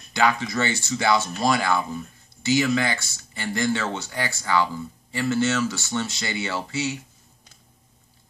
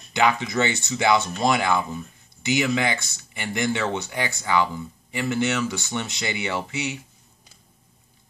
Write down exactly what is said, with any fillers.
Doctor Dre's two thousand one album, D M X and Then There Was X album, Eminem, the Slim Shady L P,